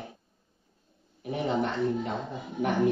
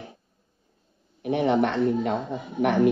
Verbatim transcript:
Cái này là bạn mình đóng rồi, bạn mình